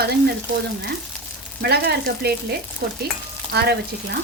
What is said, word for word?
வதங்கினது போதுங்க. மிளகாய் இருக்க பிளேட்ல கொட்டி ஆற வச்சுக்கலாம்.